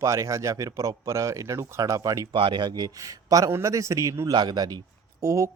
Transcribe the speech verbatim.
ਪਾ ਰਿਹਾ ਜਾਂ ਫਿਰ ਪ੍ਰੋਪਰ ਇਹਨਾਂ ਨੂੰ ਖਾਣਾ ਪਾਣੀ ਪਾ ਰਿਹਾ ਗੇ, ਪਰ ਉਹਨਾਂ ਦੇ ਸਰੀਰ ਨੂੰ ਲੱਗਦਾ ਨਹੀਂ। ਉਹ